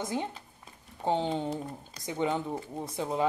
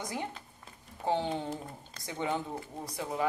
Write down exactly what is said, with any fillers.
sozinha, com, segurando o celular